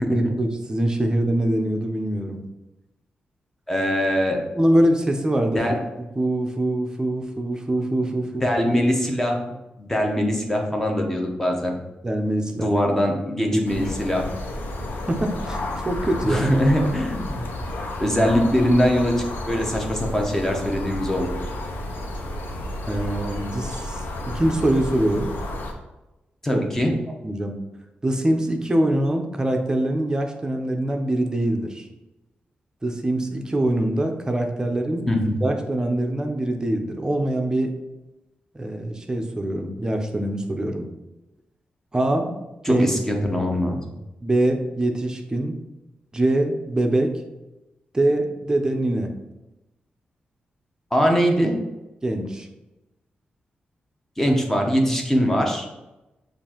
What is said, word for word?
Sizin şehirde ne deniyordu bilmiyorum. Ee, Onun böyle bir sesi vardı. del, Fu fu fu fu fu fu fu fu. delmeli silah, delmeli silah falan da diyorduk bazen. Delmeli silah. Duvardan geçmeli silah. Çok kötü ya. Özelliklerinden yola çıkıp böyle saçma sapan şeyler söylediğimiz oldu. Ee, this- İkinci soruyu soruyorum Tabii ki. hocam. The Sims iki oyununun karakterlerinin yaş dönemlerinden biri değildir. The Sims iki oyununda Hı karakterlerin hı. yaş dönemlerinden biri değildir. Olmayan bir e, şey soruyorum. Yaş dönemi soruyorum. A. Çok Genç. eski hatırlamam lazım. B. Yetişkin. C. Bebek. D. Dede nine. A neydi? Genç. Genç var, yetişkin var.